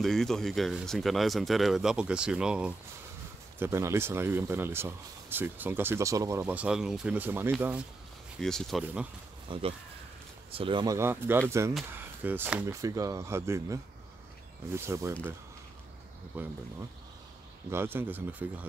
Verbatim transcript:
Y que sin que nadie se entere, ¿verdad? Porque si no, te penalizan ahí bien penalizado. Sí, son casitas solo para pasar un fin de semanita y esa historia, ¿no? Acá. Se le llama garden, que significa jardín, ¿eh? Aquí ustedes pueden ver. Pueden ver, ¿no? Garden, que significa jardín.